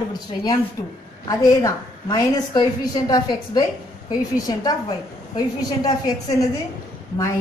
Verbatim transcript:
m two அதேதான் minus coefficient of x by coefficient of y. coefficient of x என்னது